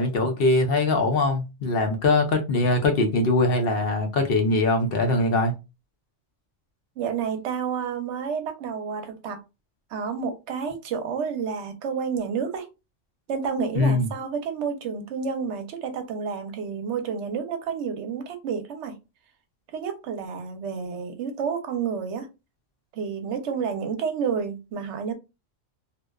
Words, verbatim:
cái chỗ kia thấy có ổn không? Làm có có đi có chuyện gì vui hay là có chuyện gì không? Kể tôi nghe coi. Dạo này tao à, mới bắt đầu à, thực tập ở một cái chỗ là cơ quan nhà nước ấy. Nên tao nghĩ Ừ. là so với cái môi trường tư nhân mà trước đây tao từng làm thì môi trường nhà nước nó có nhiều điểm khác biệt lắm mày. Thứ nhất là về yếu tố con người á, thì nói chung là những cái người mà họ